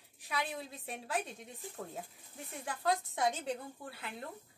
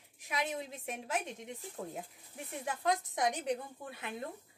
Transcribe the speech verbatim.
Sari will be sent by D T D C Korea. This is the first sari, Begumpur handloom.